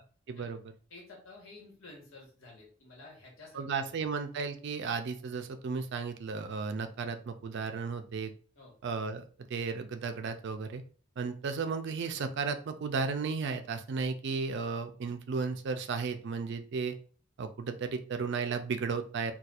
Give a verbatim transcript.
ते बरोबर. तेच आता हे इन्फ्लुएन्सर्स झालेत, की मला मग ह्याच्यासाठी असंही म्हणता येईल, की आधीचं जसं तुम्ही सांगितलं अ, नकारात्मक उदाहरण होते हो. अ, ते र- दगडाचं वगैरे. पण तसं मग हे सकारात्मक उदाहरणही आहेत. असं नाही, की अ, इन्फ्लुएन्सर्स आहेत म्हणजे ते अ, कुठेतरी तरुणाईला बिघडवतायत